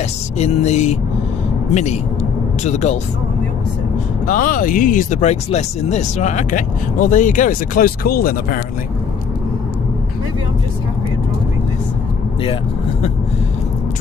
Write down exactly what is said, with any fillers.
Yes, in the Mini to the Golf. Oh, on the opposite. Ah, you use the brakes less in this, right? Okay. Well, there you go. It's a close call then, apparently. Maybe I'm just happier driving this. Yeah.